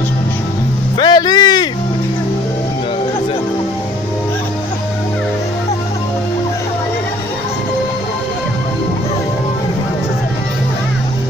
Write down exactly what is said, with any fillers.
Feli! No, is it?